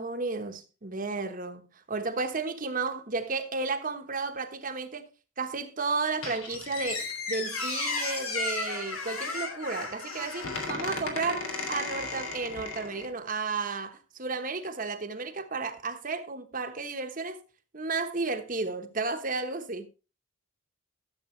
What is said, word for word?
Unidos, berro. Ahorita puede ser Mickey Mouse, ya que él ha comprado prácticamente casi toda la franquicia de, del cine, de cualquier locura. Casi que va a decir, vamos a comprar a Norte, eh, Norteamérica, no, a Sudamérica, o sea, Latinoamérica, para hacer un parque de diversiones más divertido. Ahorita va a ser algo así.